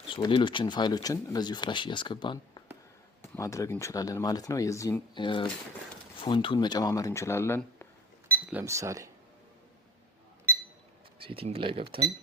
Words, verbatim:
ሶ ሌሎችን ፋይሎችን በዚሁ ፍላሽ እያስገባን ማድረግ እንችላለን ማለት ነው። የዚህን ፎንቱን መጨማመር እንችላለን። ለምሳሌ ሴቲንግ ላይ ገብተን